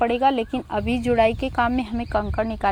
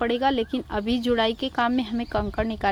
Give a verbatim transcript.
पड़ेगा, लेकिन अभी जुड़ाई के काम में हमें कंकड़ निकाल